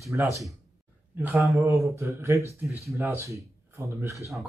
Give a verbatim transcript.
Stimulatie. Nu gaan we over op de repetitieve stimulatie van de musculus ancorae.